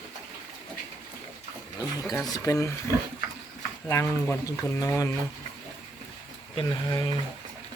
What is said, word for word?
นี่ก็จะเป็นรังบนทุกคนนอนเนาะเป็นหาง